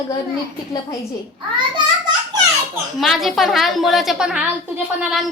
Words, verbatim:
घर नीट टिकलं पाहिजे. माझे पण हाल, मुलाचे पण हाल, तुझे पण हाल.